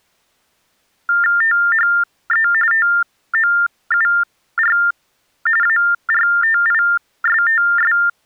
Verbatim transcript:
(no speech)